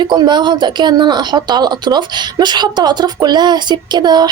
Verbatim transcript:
ممكن بقى، وهبدأ كده ان انا احط على الاطراف، مش هحط على الاطراف كلها، هسيب كده